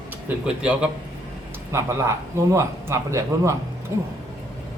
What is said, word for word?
เป็นก๋วยเตี๋ยวกับน้ำปลาร้านัวๆน้ำปลาแดกนัวๆ